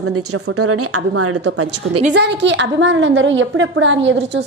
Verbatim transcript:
సంబంధించిన ఫోటోలని అభిమానులతో పంచుకుంది. నిజానికి అభిమానులందరూ ఎప్పుడెప్పుడు అని ఎదురు చూస్తున్నారు.